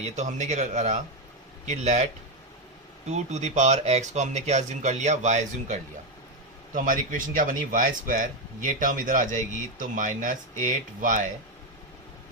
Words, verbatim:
ये तो हमने क्या करा कि late to to the power x को हमने क्या अज्यूम कर लिया, वाई अज्यूम कर लिया। तो हमारी इक्वेशन क्या बनी, वाई स्क्वायर, ये टर्म इधर आ जाएगी तो माइनस एट वाई